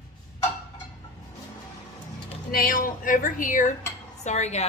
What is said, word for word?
Now over here, sorry guys.